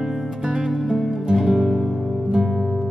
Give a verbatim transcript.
(no speech)